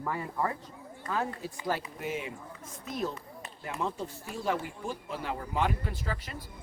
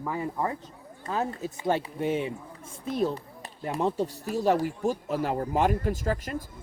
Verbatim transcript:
Mayan arch, and it's like the steel, the amount of steel that we put on our modern constructions